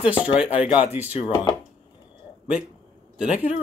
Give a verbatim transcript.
Destroy. I got these two wrong. Wait, did I get it right?